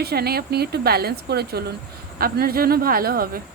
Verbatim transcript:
সিচুয়েশনে আপনি একটু ব্যালেন্স করে চলুন, আপনার জন্য ভালো হবে।